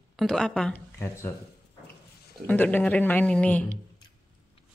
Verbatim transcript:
Untuk apa? Headset. Untuk dengerin main ini. Hmm.